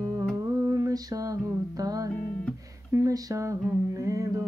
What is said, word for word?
नशा होता है, नशा होने दो।